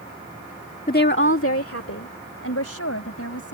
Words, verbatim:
But they were all very happy, and were sure that there was